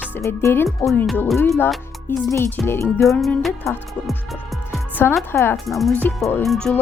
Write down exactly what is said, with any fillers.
etkisi ve derin oyunculuğuyla izleyicilerin gönlünde taht kurmuştur. Sanat hayatına müzik ve oyunculuğa